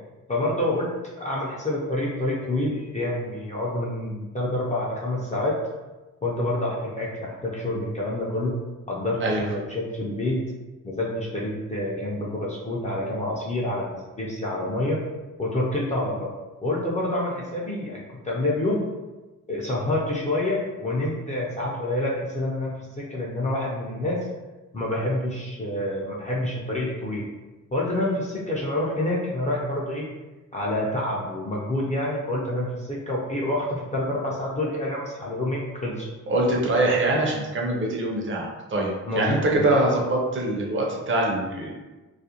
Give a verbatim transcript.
فبرضه قلت اعمل حساب الطريق، طريق طويل يعني بيقعد من ثلاث اربع ل خمس ساعات. قلت برضه هحتاج اكل، هحتاج شرب، الكلام ده كله. حضرت ايوه. سندوتشات في البيت. نزلت اشتريت كام باكو بسكوت، على كام عصير، على كيس بيبسي، على ميه. وتوكلت على الله. وقلت برضه اعمل حسابي، كنت قبلها بيوم سهرت شويه ونمت ساعات قليله بحيث ان انا انام في السكه، لان انا واحد من الناس ما بحبش ما بحبش الطريق الطويل. فقلت انام في السكه عشان اروح هناك، انا رايح برضو ايه على تعب ومجهود يعني. فقلت انام في السكه وايه واخطف الثلاث اربع ساعات دول، ايه انام اصحى على يوم ايه خلصوا. قلت تريح يعني عشان تكمل بقية اليوم بتاعك. طيب يعني انت مظبوط كده. كده ظبطت ال- الوقت بتاع